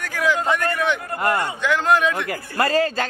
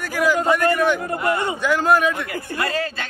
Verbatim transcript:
జగన్మోహన్ రెడ్డి మరి